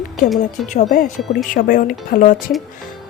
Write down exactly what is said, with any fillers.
কেমন আছেন সবাই? আশা করি সবাই অনেক ভালো আছেন।